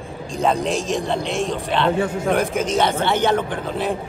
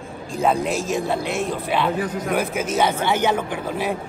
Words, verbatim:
Y la ley es la ley, o sea, no es que digas, ah, ya lo perdoné.